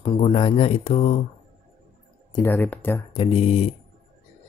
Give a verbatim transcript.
penggunaannya itu tidak ribet ya, jadi